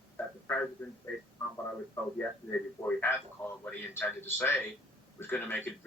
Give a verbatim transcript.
that the president, based on what I was told yesterday before he had the call, what he intended to say, was going to make it